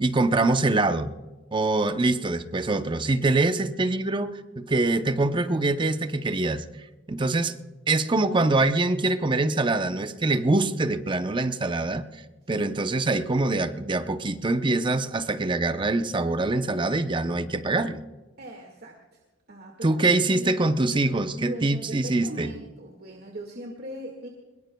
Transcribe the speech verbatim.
y compramos helado. O listo, después otro. Si te lees este libro, que te compro el juguete este que querías. Entonces, es como cuando alguien quiere comer ensalada. No es que le guste de plano la ensalada, pero entonces ahí como de a, de a poquito empiezas hasta que le agarra el sabor a la ensalada y ya no hay que pagarlo. Exacto. Ah, ¿Tú qué perfecto. hiciste con tus hijos? ¿Qué Yo, yo, tips yo te hiciste? comento, bueno, yo siempre